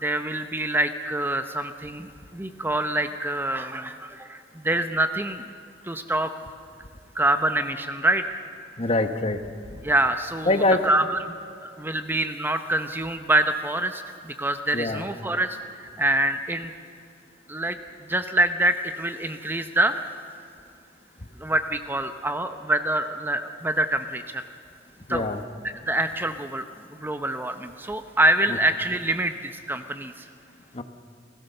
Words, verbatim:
there will be like uh, something we call like uh, there is nothing to stop carbon emission, right? Right, right. Yeah, so Like I, the carbon will be not consumed by the forest because there is yeah, no forest, and in like just like that it will increase the what we call our weather le- weather temperature, the yeah. the actual global global warming. So I will Okay. actually limit these companies.